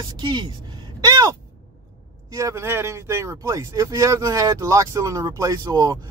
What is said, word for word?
gas keys. If you haven't had anything replaced, if you haven't had the lock cylinder replaced or